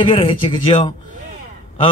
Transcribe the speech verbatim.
예배를 했지, 그죠?